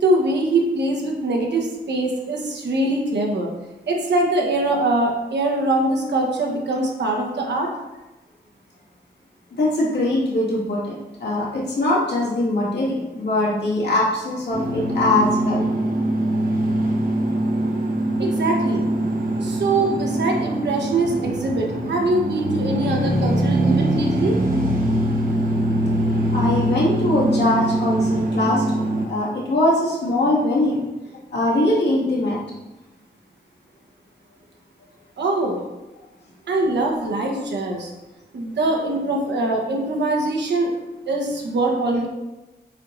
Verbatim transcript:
The way he plays with negative space is really clever. It's like the air, uh, air around the sculpture becomes part of the art. That's a great way to put it. Uh, it's not just the material, but the absence of it as well. Exactly. So, beside Impressionist exhibit, have you been to any other cultural event lately? I went to a jazz concert last week. Uh, it was a small venue, uh, really intimate. Oh, I love live jazz. The improv- uh, improvisation is what all